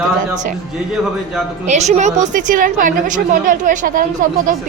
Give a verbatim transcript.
যাচ্ছে। এই সময় উপস্থিত ছিলেন পাণ্ডবেশ্বর মন্ডল টু এর সাধারণ সম্পাদক